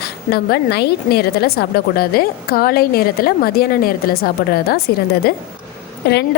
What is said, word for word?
நம்ம நைட் நேரத்தில் சாப்பிடக்கூடாது, காலை நேரத்தில் மதியான நேரத்தில் சாப்பிட்றது தான் சிறந்தது. ரெண்டு